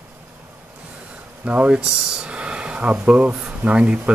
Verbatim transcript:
Now it's above ninety percent.